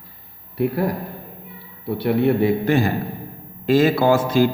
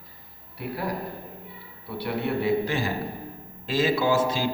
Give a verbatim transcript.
ठीक है, तो चलिए देखते हैं a cos थीटा